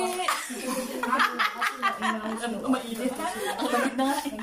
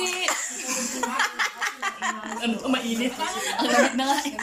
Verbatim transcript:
Mainit. Ang lamig na nga eh.